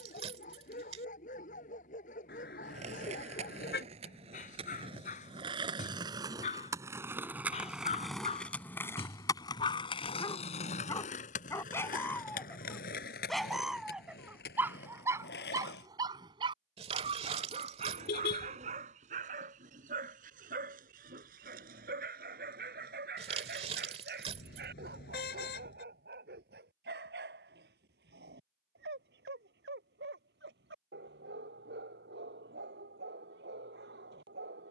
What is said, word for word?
(no speech)